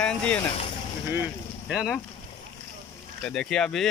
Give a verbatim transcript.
जी है ना है ना, तो देखिए अभी